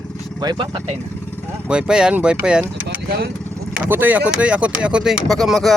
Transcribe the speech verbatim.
Buhay pa, patay na. Buhay pa yan, buhay pa yan. Ako to'y, ako to'y, ako to'y, ako to'y. Baka maka